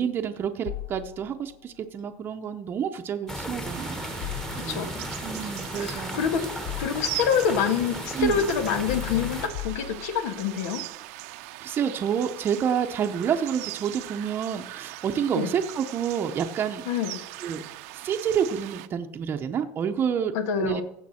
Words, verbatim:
본인들은 그렇게까지도 하고 싶으시겠지만 그런 건 너무 부작용이 심하거든요. 그렇죠. 그리고 그리고 스테로이드 만 스테로이드로 만든 근육은 딱 보기도 티가 나던데요. 글쎄요, 저 제가 잘 몰라서 그런지 저도 보면 어딘가 네. 어색하고 약간 네. 그 씨지를 부리는 듯한 느낌이라 해야 되나? 얼굴에 맞아요.